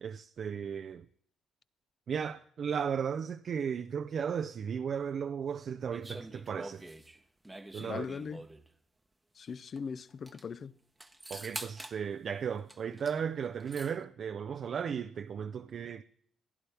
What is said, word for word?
Este. Mira, la verdad es que creo que ya lo decidí. Voy a ver Lobo Wall Street ahorita. ¿Qué te parece? Dale, dale. Sí, sí, me dices qué te parece. Ok, pues eh, ya quedó. Ahorita que la termine de ver, eh, volvemos a hablar y te comento qué,